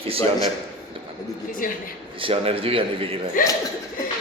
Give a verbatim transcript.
Visioner. Visioner. Visioner juga nih pikirnya.